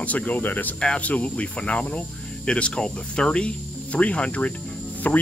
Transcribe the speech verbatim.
months ago that is absolutely phenomenal. It is called the thirty three hundred